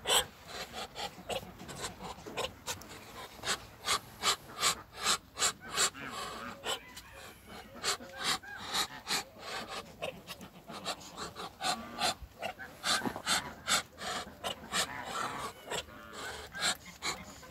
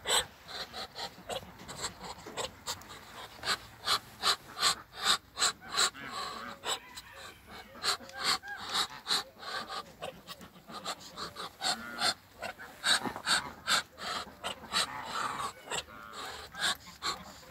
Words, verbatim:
(no speech)